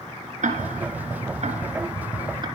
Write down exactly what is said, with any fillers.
(no speech)